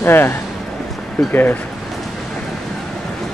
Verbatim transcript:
Eh, who cares?